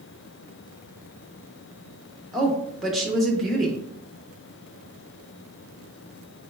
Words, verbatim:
Oh, but she was a beauty.